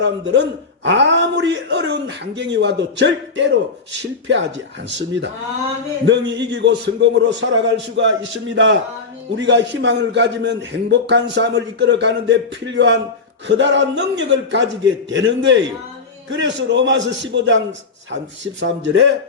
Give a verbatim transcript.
사람들은 아무리 어려운 환경이 와도 절대로 실패하지 않습니다. 아멘. 능히 이기고 성공으로 살아갈 수가 있습니다. 아멘. 우리가 희망을 가지면 행복한 삶을 이끌어가는 데 필요한 커다란 능력을 가지게 되는 거예요. 아멘. 그래서 로마서 십오 장 십삼 절에